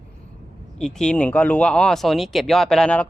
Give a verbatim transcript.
อีกทีมหนึ่งก็รู้ว่าอ๋อโซนนี้เก็บยอดไปแล้วนะแล้ว